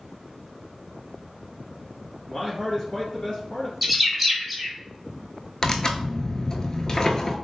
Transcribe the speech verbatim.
My heart is quite the best part of me.